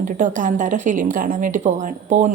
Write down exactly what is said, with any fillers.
കണ്ടിട്ടോ കാന്താര ഫിലിം കാണാൻ വേണ്ടി പോവാൻ പോകുന്നു.